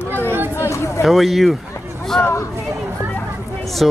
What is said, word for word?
How are you? So